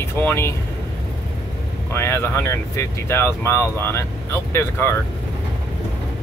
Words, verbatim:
twenty. Only has one hundred fifty thousand miles on it. Oh, there's a car.